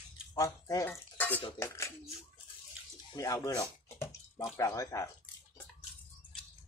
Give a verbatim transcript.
อ๋อแค่ตัวตัวเต็มไม่เอาด้วยหรอกบางปลาให้ขาด